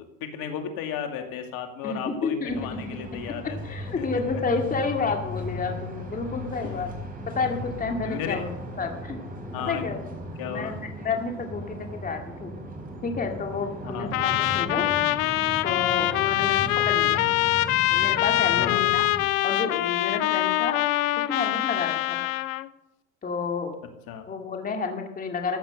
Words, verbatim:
पिटने को भी तैयार रहते हैं साथ में और आपको भी पिटवाने के लिए तैयार रहते हैं। ये तो सही सही बात बोली यार तुमने, बिल्कुल सही बात। पता है कुछ टाइम पहले क्या हुआ था? हाँ, क्या हुआ? मैं अपनी सगोटी लेके जा रही थी, ठीक है, तो वो पुलिस वाले थे तो उन्होंने मुझे पकड़ लिया। मेरे पास हेलमेट नहीं था और जो मेरा फ्रेंड था उसने हेलमेट लगा रखा था, तो अच्छा वो बोल रहे हैं हेलमेट क्यों नहीं लगा रखा?